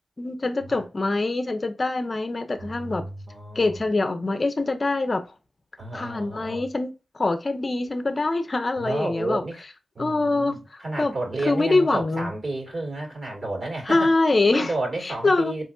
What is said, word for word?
อืมฉันจะจบไหมฉันจะได้ไหมแม้แต่กระทั่งแบบอ๋อเกรดเฉลี่ยออกมาเอ๊ะฉันจะได้แบบอ่าผ่านไหมๆฉันขอแค่ดีฉันก็ได้นะอะไรๆเหรออย่างเงี้ยแบบโอ้โฮนี่เอออืมขนาแบบดโดดเรีคือไม่ได้ยนนี่ยังหวัง จบสามปีครึ่งนะขนาดโดดนะเนี่ย ใช่ นี่โดดได้สอง แล้ว ปี